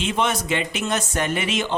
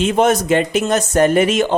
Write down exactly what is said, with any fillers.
He was getting a salary